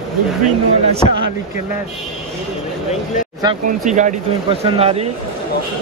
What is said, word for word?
कौन सी गाड़ी तुम्हें पसंद आ रही?